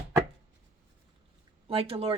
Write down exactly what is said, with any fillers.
like the Lord